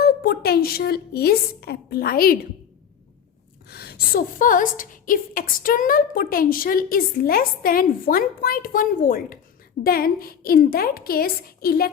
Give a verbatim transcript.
potential is applied. So first, if external potential is less than one point one volt, then in that case electric